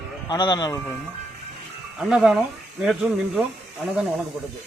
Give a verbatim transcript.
அன்னதானம் அன்னதானம் நேற்றும் இன்றும் அன்னதானம் வழங்கப்பட்டது.